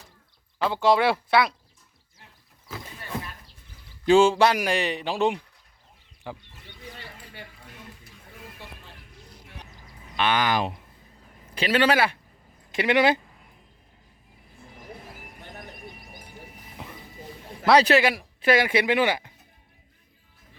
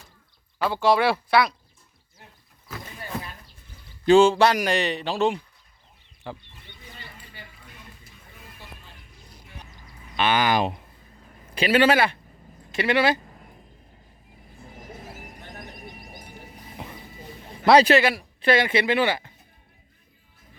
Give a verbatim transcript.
เอาประกอบเร็วช่างอยู่บ้านในหนองดุมครับอ้าวเข็นไปนู่นไหมล่ะเข็นไปนู่นไหมไม่ช่วยกันช่วยกันเข็นไปนู่นอ่ะ